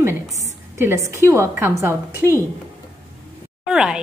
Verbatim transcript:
minutes till a skewer comes out clean. Alright.